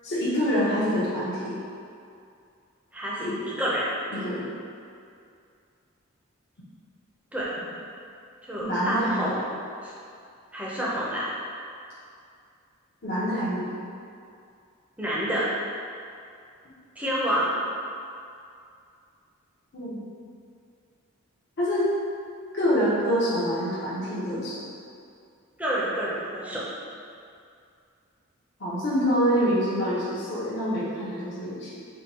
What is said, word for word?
是一个人还是一个团体？他是一个人，一个人。对，就他是红，还算红吧。男的还是女的？男的，天王。嗯，他是个人歌手吗？还是团体歌手？个人个人歌手。哦，真的不知道那些明星到底几岁，但每个看起来都是年轻人。